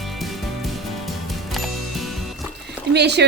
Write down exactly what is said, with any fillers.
Let me show